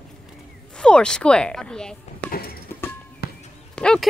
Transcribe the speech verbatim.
Four square. I'll be A. Okay.